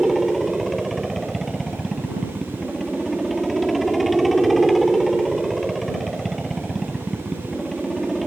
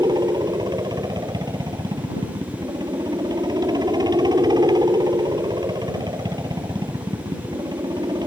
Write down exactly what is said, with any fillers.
(no speech)